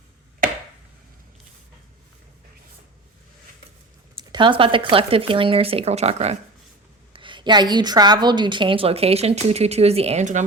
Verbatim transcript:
Tell us about the collective healing their sacral chakra. Yeah, you traveled, you changed location. two two two is the angel number.